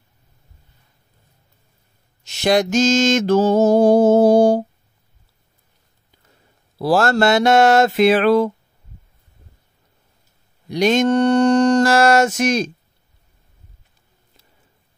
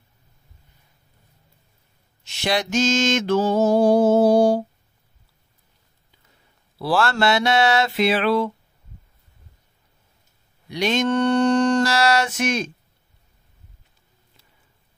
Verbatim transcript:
شديد ومنافع للناس